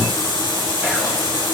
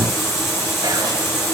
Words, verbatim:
(no speech)